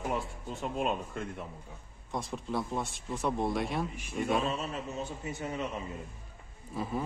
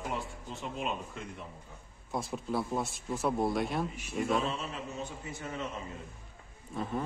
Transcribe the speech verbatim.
Plastik bo'lsa bo'ladi, kredit olmoqqa. Pasport bilan plastik bo'lsa bo'ldi ekan. O'zlari. Bo'lmasa pensioner odam kerak. Aha.